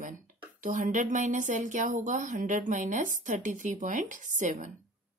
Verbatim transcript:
तो hundred minus L क्या होगा, hundred minus thirty three point seven.